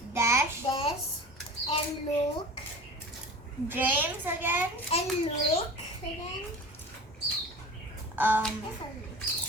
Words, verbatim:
Dash. Dash. And Luke. James again. And Luke again. Um.